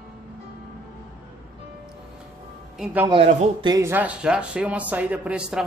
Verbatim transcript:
Então, galera, voltei, já, já achei uma saída para esse travamento.